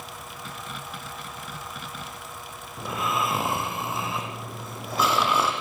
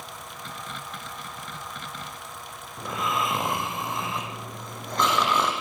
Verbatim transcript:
(no speech)